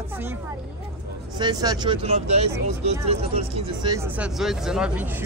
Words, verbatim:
cinco, seis, sete, oito, nove, dez, onze, doze, treze, quatorze, quinze, dezesseis, dezessete, dezoito, dezenove, vinte e um.